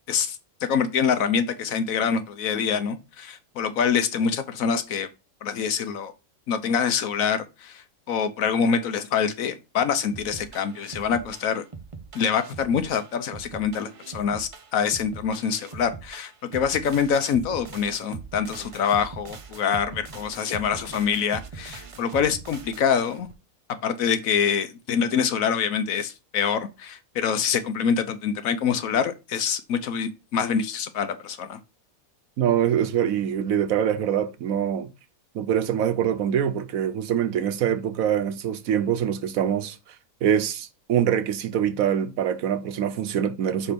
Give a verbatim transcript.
es, se ha convertido en la herramienta que se ha integrado en nuestro día a día, ¿no? Por lo cual este, muchas personas que, por así decirlo, no tengan el celular o por algún momento les falte, van a sentir ese cambio y se van a costar, le va a costar mucho adaptarse básicamente a las personas a ese entorno sin celular, porque básicamente hacen todo con eso, tanto su trabajo, jugar, ver cosas, llamar a su familia, por lo cual es complicado, aparte de que si no tiene celular obviamente es peor, pero si se complementa tanto internet como celular es mucho más beneficioso para la persona. No, es, es ver- y literal es verdad, no, no podría estar más de acuerdo contigo, porque justamente en esta época, en estos tiempos en los que estamos, es un requisito vital para que una persona funcione tener un, cel-